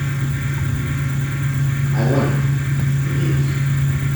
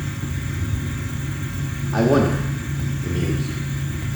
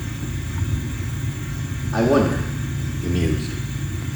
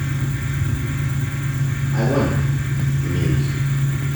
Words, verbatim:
I wonder.